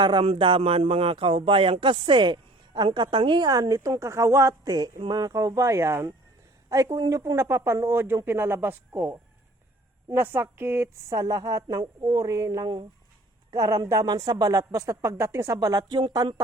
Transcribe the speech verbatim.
karamdaman mga kaubayan. Kasi ang katangian nitong kakawate mga kaubayan ay kung inyo pong napapanood yung pinalabas ko, nasakit sa lahat ng uri ng karamdaman sa balat, basta't pagdating sa balat yung tanta